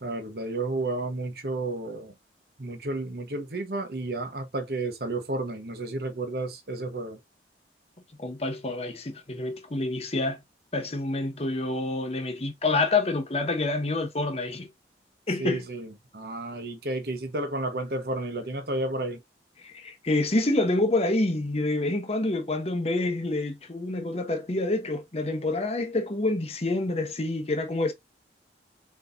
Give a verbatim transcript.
La verdad, yo jugaba mucho, mucho, el- mucho el FIFA y ya hasta que salió Fortnite. No sé si recuerdas ese juego. Compa el Fortnite, sí, también le metí una inicia. Para ese momento yo le metí plata, pero plata que da miedo del Fortnite. Sí, sí. Ah, ¿y qué, qué hiciste con la cuenta de Fortnite? ¿La tienes todavía por ahí? Eh, sí, sí, lo tengo por ahí. Y de vez en cuando y de cuando en vez le echo una que otra partida. De hecho, la temporada esta que hubo en diciembre, sí, que era como es-